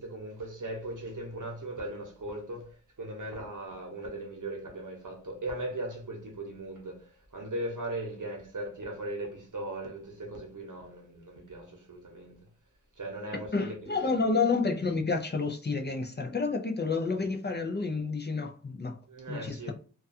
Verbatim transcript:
Comunque se poi c'hai tempo un attimo dagli un ascolto, secondo me è la- una delle migliori che abbia mai fatto e a me piace quel tipo di mood, quando deve fare il gangster, tira fuori le pistole, tutte queste cose qui no, non, non mi piace assolutamente, cioè non è uno stile che No, no, io... no, no, non perché non mi piaccia lo stile gangster, però capito, lo, lo vedi fare a lui e dici no, no, non Eh ci sta. sì,